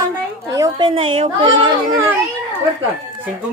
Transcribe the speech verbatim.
I-open na, i-open na.